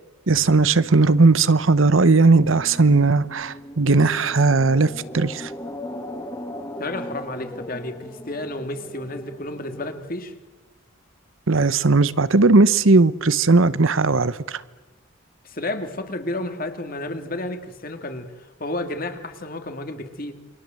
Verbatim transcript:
يس انا شايف ان روبن بصراحة، ده رأيي يعني، ده احسن آه، جناح آه، لف في التاريخ. يا راجل حرام عليك، طب يعني كريستيانو وميسي والناس دي كلهم بالنسبه لك مفيش؟ لا يس انا مش بعتبر ميسي وكريستيانو اجنحة قوي على فكرة. بس لعبوا في فتره كبيره قوي من حياتهم. انا بالنسبه لي يعني كريستيانو كان، وهو جناح احسن، وهو كان مهاجم بكتير.